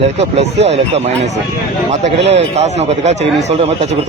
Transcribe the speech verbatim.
இருக்க ப்ளஸ் அதில் இருக்க மைனஸ். மற்ற கடையில் காசு நோக்கத்துக்காக சரி நீ சொல்கிற மாதிரி தச்சு கொடுத்து